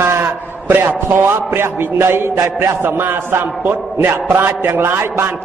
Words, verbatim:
ព្រះធម៌ព្រះវិន័យដែលព្រះសម្មាសម្ពុទ្ធអ្នកប្រាជ្ញទាំងឡាយបាន